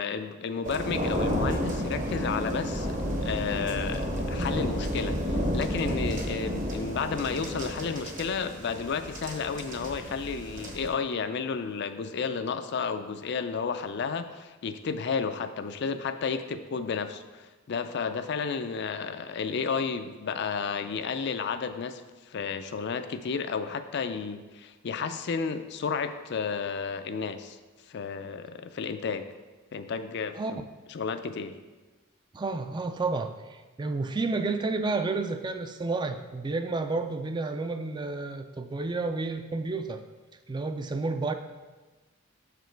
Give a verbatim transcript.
الب المبرمج أو المهندس يركّز على بس آآ حل المشكلة، لكن إن آآ إن بعد أمّا يوصل لحل المشكلة بقى دلوقتي سهل أوي إن هو يخلّي الAI يعمل له الجزئية اللي ناقصة أو الجزئية اللي هو حلّها يكتبها له حتى، مش لازم حتى يكتب كود بنفسه. ده فده فعلًا الAI بقى يقلل عدد ناس في شغلانات كتير أو حتى ي يحسّن سرعة الناس في في الإنتاج، في إنتاج آه. شغلانات كتير. آه، آه طبعًا. وفي مجال تاني بقى غير الذكاء الاصطناعي، بيجمع برضه بين العلوم ال الطبية والكمبيوتر، اللي هو بيسموه الباي